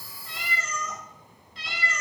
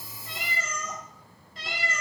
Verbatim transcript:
(no speech)